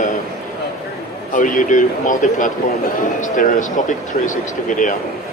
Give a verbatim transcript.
Uh, how you do multi-platform stereoscopic three sixty video.